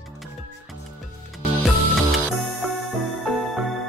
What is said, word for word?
(no speech)